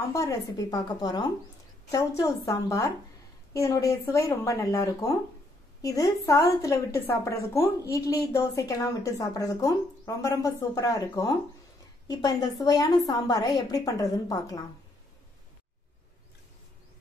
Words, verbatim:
Sambar recipe பார்க்க போறோம். சௌசௌ சாம்பார். இதனுடைய சுவை ரொம்ப நல்லா இருக்கும். இது சாதத்துல விட்டு சாப்பிடுறதுக்கும் இட்லி தோசைக்கெல்லாம் விட்டு சாப்பிடுறதுக்கும் ரொம்ப ரொம்ப சூப்பரா இருக்கும். இப்போ இந்த சுவையான சாம்பாரை எப்படி பண்றதுன்னு பார்க்கலாம்.